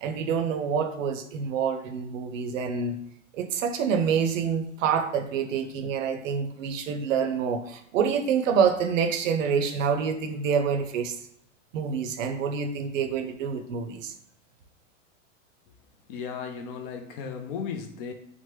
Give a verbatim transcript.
and we don't know what was involved in movies. And it's such an amazing path that we're taking, and I think we should learn more. What do you think about the next generation? How do you think they are going to face movies, and what do you think they're going to do with movies? Yeah, you know, like uh, movies, they